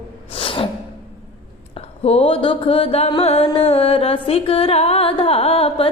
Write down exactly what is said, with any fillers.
हो दुख दमन रसिक राधा